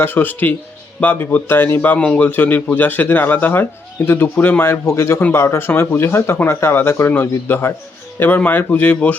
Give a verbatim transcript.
ষষ্ঠী বা বিপত্তায়নী বা মঙ্গলচণ্ডীর পূজা সেদিন আলাদা হয়, কিন্তু দুপুরে মায়ের ভোগে যখন বারোটার সময় পুজো হয় তখন একটা আলাদা করে নৈবেদ্য হয়। এবার মায়ের পুজোয় বস